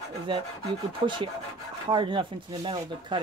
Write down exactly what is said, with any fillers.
is that you can push it hard enough into the metal to cut it.